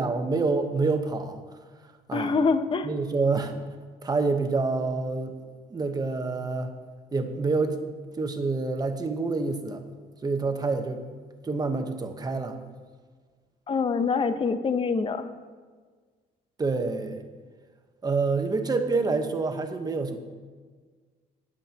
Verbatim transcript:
我没有没有跑啊，所以说他也比较那个也没有就是来进攻的意思，所以说他也就就慢慢就走开了。嗯，那还挺幸运的。对，呃，因为这边来说还是没有什么。